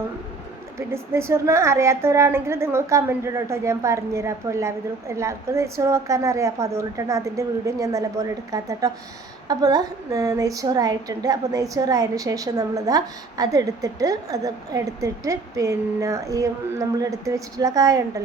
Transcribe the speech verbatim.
പിന്നെ നെയ്ച്ചോറിന് അറിയാത്തവരാണെങ്കിൽ നിങ്ങൾ കമൻറ്റ് ഇടണം കേട്ടോ, ഞാൻ പറഞ്ഞുതരാം. അപ്പോൾ എല്ലാവിധ എല്ലാവർക്കും നെയ്ച്ചോറ് വെക്കാൻ അറിയാം. അപ്പോൾ അതുകൊണ്ടിട്ടാണ് അതിൻ്റെ വീഡിയോ ഞാൻ നല്ലപോലെ എടുക്കാത്ത കേട്ടോ. അപ്പോൾ ഇതാ നെയ്ച്ചോറായിട്ടുണ്ട്. അപ്പോൾ നെയ്ച്ചോറായതിന് ശേഷം നമ്മളിതാ അതെടുത്തിട്ട് അത് എടുത്തിട്ട് പിന്നെ ഈ നമ്മൾ എടുത്ത് വെച്ചിട്ടുള്ള കായ ഉണ്ടല്ലോ